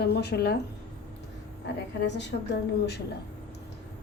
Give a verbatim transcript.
মশলা আর এখানে আছে সব ধরনের মশলা।